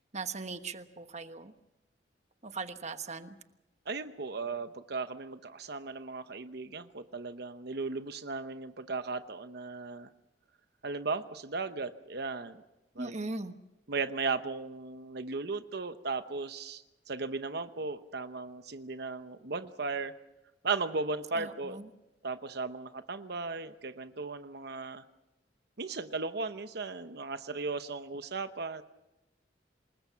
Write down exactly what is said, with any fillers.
Nasa nature po kayo o kalikasan? Ayun po, ah, pagka kami magkakasama ng mga kaibigan ko talagang nilulubos namin yung pagkakataon na halimbawa po sa dagat, ayan. Mag Mm. maya't-maya pong nagluluto tapos sa gabi naman po tamang sindi ng bonfire, ah, magbo-bonfire po Oo. tapos habang nakatambay, nagkukuwentuhan ng mga minsan kalokohan, minsan mga seryosong usapan.